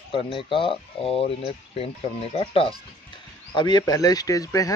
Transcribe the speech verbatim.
करने का और इन्हें पेंट करने का टास्क। अब ये पहले स्टेज पे है।